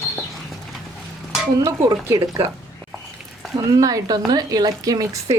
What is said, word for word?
ഒന്ന് കുറുക്കിയെടുക്കുക. നന്നായിട്ടൊന്ന് ഇളക്കി മിക്സ്